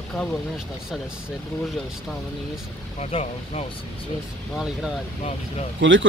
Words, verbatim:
Kavo nešto sada se družio, stalno nisam. Pa da, znao sam sve. Mali grad. Mali grad. Koliko